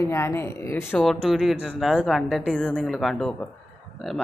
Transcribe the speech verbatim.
ഞാൻ short video ഇട്ടിട്ടുണ്ട്, അത് കണ്ടിട്ട് ഇത് നിങ്ങൾ കണ്ടു നോക്കുക.